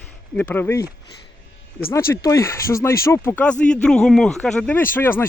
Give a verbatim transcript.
неправий. Значить, той, що знайшов, показує другому. Каже, дивись, що я знайшов.